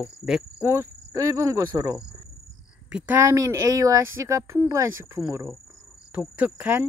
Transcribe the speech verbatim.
맵고 떫은 곳으로 비타민 A와 C가 풍부한 식품으로 독특한